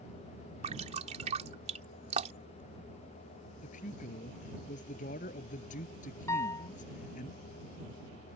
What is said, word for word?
The pupil was the daughter of the Duc de Quines and